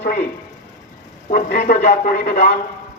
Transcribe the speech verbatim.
উদ্ধৃত যা পরিবিধান